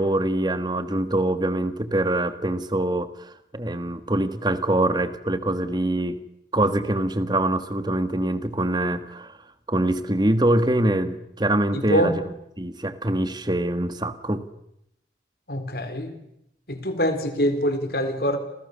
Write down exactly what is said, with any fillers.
hanno aggiunto ovviamente per, penso, ehm, political correct, quelle cose lì, cose che non c'entravano assolutamente niente con, eh, con gli scritti di Tolkien e chiaramente la Tipo, gente si, si accanisce un sacco. ok. E tu pensi che il politically correct